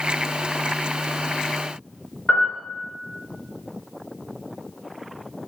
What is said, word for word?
(no speech)